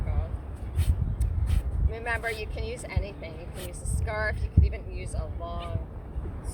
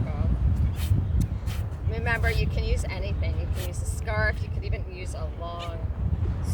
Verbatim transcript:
Remember, you can use anything. You can use a scarf. You could even use a long